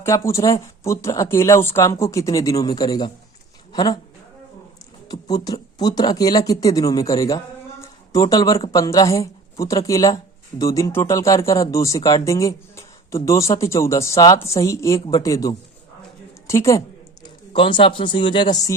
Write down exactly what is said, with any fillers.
क्या पूछ रहा है, पुत्र अकेला उस काम को कितने दिनों में करेगा, है ना। तो पुत्र पुत्र अकेला कितने दिनों में करेगा, टोटल वर्क पंद्रह है, पुत्र अकेला दो दिन टोटल कार्य करा, दो से काट देंगे तो दो सत्य चौदह, सात सही एक बटे दो, ठीक है। कौन सा ऑप्शन सही हो जाएगा, सी